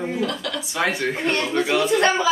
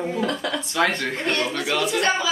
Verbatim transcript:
Zweite Kartoffelgarde.